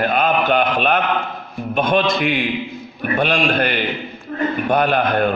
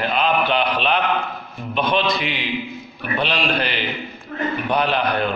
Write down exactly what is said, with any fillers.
आपका अखलाक बहुत ही बुलंद है, बाला है।